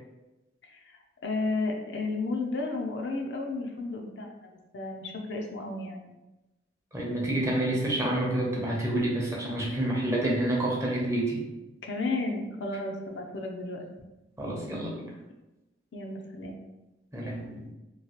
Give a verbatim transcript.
آه المول ده هو قريب قوي من الفندق بتاعنا، بس آه مش فاكرة اسمه قوي يعني. طيب ما تيجي تعملي سيرش عنه كده وتبعتيهولي بس عشان أشوف المحلات اللي هناك وأختار هديتي. كمان خلاص هبعتهولك دلوقتي. خلاص يلا بينا. يلا سلام. سلام.